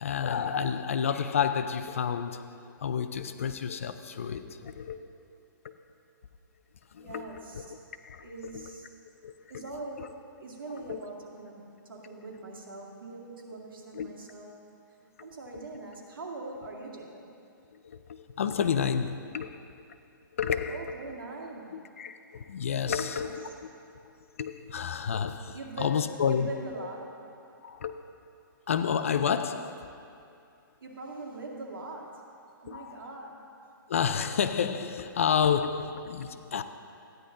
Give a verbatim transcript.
and I, I love the fact that you found a way to express yourself through it. Yes, it's, it's, all, it's really about kind of talking with myself, beginning to understand myself. I'm sorry, I didn't ask, how old are you, Jacob? I'm thirty-nine. Oh, thirty-nine? Yes. You've Almost been, you've born. lived a lot. I'm, oh, I what? You probably lived a lot. Oh my God. um,